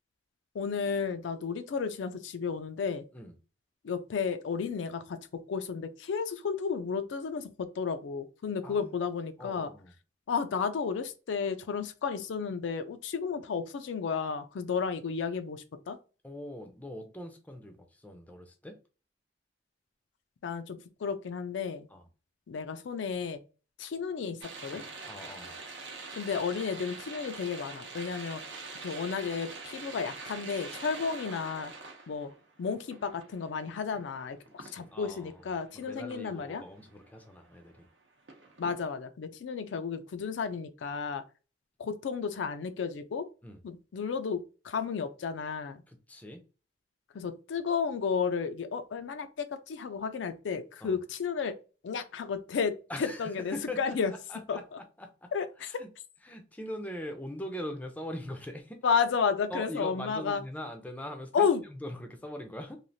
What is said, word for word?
오늘 나 놀이터를 지나서 집에 오는데 응. 옆에 어린 애가 같이 걷고 있었는데 계속 손톱을 물어뜯으면서 걷더라고. 근데 그걸 아, 보다 어, 보니까 어, 아, 나도 어렸을 때 저런 습관이 있었는데 어, 지금은 다 없어진 거야. 그래서 너랑 이거 이야기해보고 싶었다. 어. 어, 너 어떤 습관들 막 있었는데, 어렸을 때? 나는 좀 부끄럽긴 한데 아, 내가 손에 티눈이 있었거든? 아, 아. 근데 어린애들은 티눈이 되게 많아. 왜냐면 이렇게 워낙에 피부가 약한데 철봉이나 뭐 몽키바 같은 거 많이 하잖아. 이렇게 꽉 잡고 아, 있으니까 막 티눈 생긴단 매달리고 막 말이야. 엄청 그렇게 하잖아, 애들이. 맞아, 맞아. 근데 티눈이 결국에 굳은 살이니까 고통도 잘 안 느껴지고 응, 뭐 눌러도 감흥이 없잖아. 그치? 그래서 뜨거운 거를 이게 어, 얼마나 뜨겁지 하고 확인할 때 그 어. 티눈을 냐 하고 댔, 댔던 게 내 습관이었어. 티눈을 온도계로 그냥 써버린 거네. 맞아, 맞아. 어, 그래서 이거 만져도 엄마가 되나 안 되나 하면서 테스트 어, 용도로 그렇게 써버린 거야?